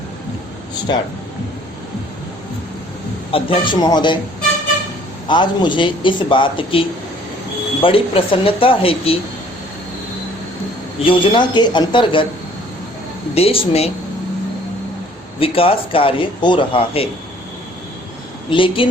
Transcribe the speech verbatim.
Start. अध्यक्ष महोदय, आज मुझे इस बात की बड़ी प्रसन्नता है कि योजना के अंतर्गत देश में विकास कार्य हो रहा है, लेकिन